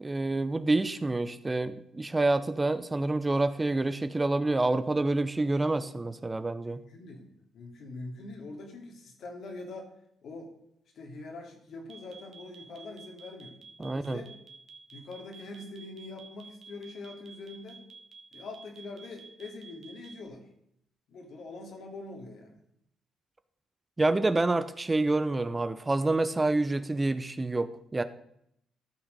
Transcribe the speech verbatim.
Eee, bu değişmiyor işte. İş hayatı da sanırım coğrafyaya göre şekil alabiliyor. Avrupa'da böyle bir şey göremezsin mesela bence. Mümkün değil. Mümkün mümkün değil. Orada çünkü sistemler ya da o işte hiyerarşik yapı zaten buna yukarıdan izin vermiyor. Aynen. Bizde yukarıdaki her istediğini yapmak istiyor iş hayatı üzerinde. E, alttakiler de ezebildiğini eziyorlar. Burada da olan sana bon oluyor yani. Ya bir de ben artık şey görmüyorum abi. Fazla mesai ücreti diye bir şey yok. Yani